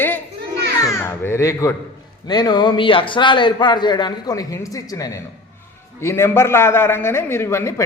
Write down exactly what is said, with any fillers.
సున్నా. Very good. నేను మీ అక్షరాలు ఏర్పాటు చేయడానికి కొన్ని హింట్స్ ఇచ్చిన. నేను ఈ నెంబర్ల ఆధారంగానే మీరు ఇవన్నీ